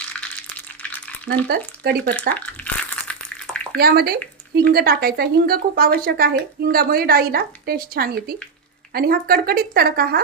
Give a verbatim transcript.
नंतर कढीपत्ता, यामध्ये हिंग टाकायचा। हिंग खूप आवश्यक आहे, हिंगामुळे डाळीला टेस्ट छान येते। आणि हा कडकडीत तडका हा